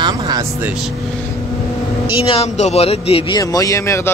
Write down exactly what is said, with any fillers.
هم هستش. اینم دوباره دبی ما یه مقدار